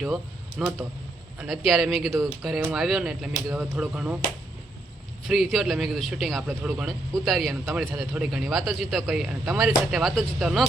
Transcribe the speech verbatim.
નહોતો અને અત્યારે મેં કીધું ઘરે હું આવ્યો ને એટલે મેં કીધું હવે થોડું ઘણું ફ્રી થયો એટલે મેં કીધું શૂટિંગ આપણે થોડું ઘણું ઉતારીએ અને તમારી સાથે થોડી ઘણી વાતોચીતો કરી અને તમારી સાથે વાતોચીતો ન